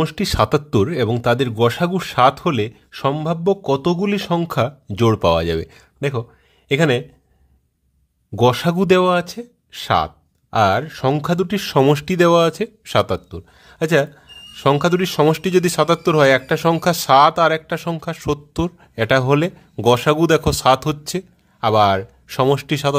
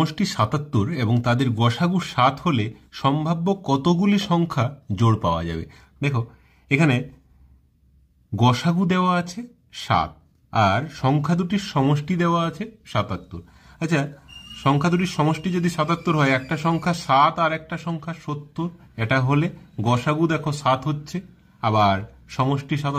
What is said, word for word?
সমষ্টি সাতাত্তর এবং তাদের গসাগু সাত হলে সম্ভাব্য কতগুলি সংখ্যা জোড় পাওয়া যাবে। দেখো এখানে গসাগু দেওয়া আছে সাত আর সংখ্যা দুটির সমষ্টি দেওয়া আছে সাতাত্তর। আচ্ছা, সংখ্যা দুটির সমষ্টি যদি সাতাত্তর হয়, একটা সংখ্যা সাত আর একটা সংখ্যা সত্তর, এটা হলে গসাগু দেখো সাত হচ্ছে, আবার সমষ্টি সাতাত্তর।